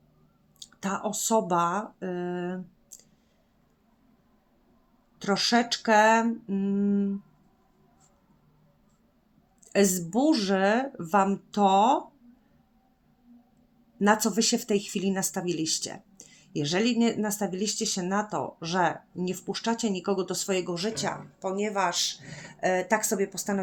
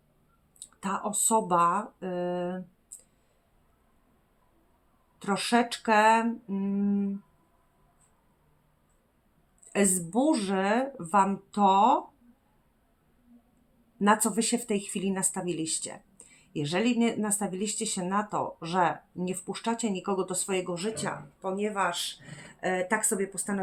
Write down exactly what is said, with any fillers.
ta osoba y, troszeczkę y, zburzy Wam to, na co Wy się w tej chwili nastawiliście. Jeżeli nie nastawiliście się na to, że nie wpuszczacie nikogo do swojego życia, ponieważ y, tak sobie postanowiliście,